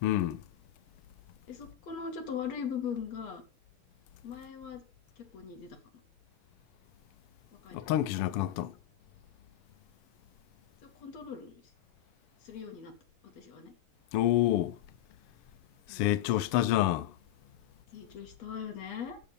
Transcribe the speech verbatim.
うん、でそこのちょっと悪い部分が前は結構似てたかな。あ、短期じゃなくなったの？コントロールするようになった私はね。おお、成長したじゃん。成長したよね。